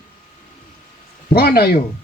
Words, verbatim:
phone આવ્યો